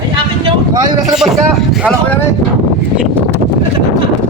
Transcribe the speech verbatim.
Ay, akin yun! Ay, nasa labas ka! Kala ko yan eh!